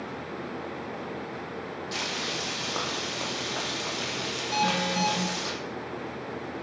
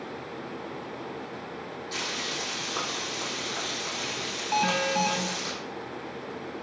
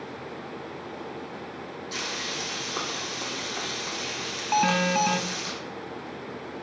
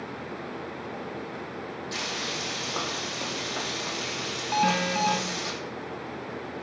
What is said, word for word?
(no speech)